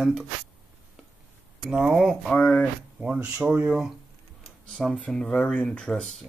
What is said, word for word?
And now I want to show you something very interesting.